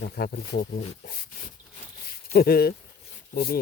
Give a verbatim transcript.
ราคาพันหกนี่บ่มี